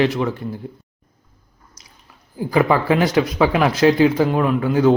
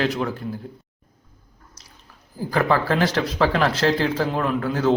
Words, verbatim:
చేయొచ్చు కూడా కిందకి. ఇక్కడ పక్కనే స్టెప్స్ పక్కన అక్షయ తీర్థం కూడా ఉంటుంది. ఇది